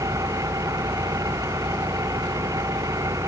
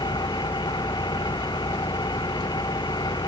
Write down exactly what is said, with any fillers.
(no speech)